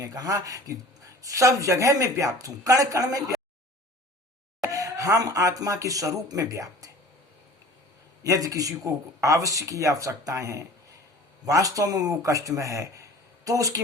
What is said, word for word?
कहा कि सब जगह में व्याप्त हूं, कण कण में व्याप्त। हम आत्मा के स्वरूप में व्याप्त हैं। यदि किसी को आवश्यक आवश्यकताएं हैं, वास्तव में वो कष्ट में है, तो उसकी